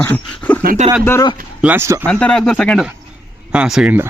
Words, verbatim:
ನಂತರ ಆಗ್ದವರು ಲಾಸ್ಟ್, ನಂತರ ಆಗ್ದವ್ರು ಸೆಕೆಂಡ್. ಹಾಂ ಸೆಕೆಂಡ್.